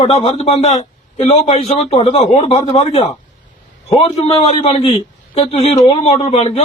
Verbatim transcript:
ਤੁਹਾਡਾ ਫਰਜ਼ ਬਣਦਾ ਕਿ ਲੋ ਬਾਈ ਸਗੋਂ ਤੁਹਾਡਾ ਤਾਂ ਹੋਰ ਫਰਜ਼ ਵੱਧ ਗਿਆ, ਹੋਰ ਜ਼ਿੰਮੇਵਾਰੀ ਬਣ ਗਈ ਕਿ ਤੁਸੀਂ ਰੋਲ ਮਾਡਲ ਬਣ ਗਏ।